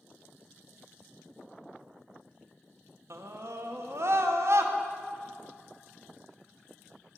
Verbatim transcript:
(no speech)